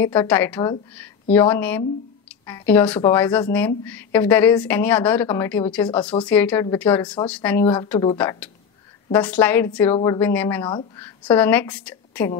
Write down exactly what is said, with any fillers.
the title, your name, your supervisor's name. If there is any other committee which is associated with your research, then you have to do that. The slide zero would be name and all. So the next thing